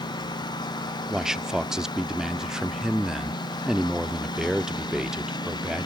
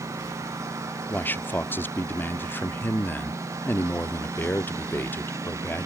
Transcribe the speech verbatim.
Why should foxes be demanded from him then, any more than a bear to be baited for a bad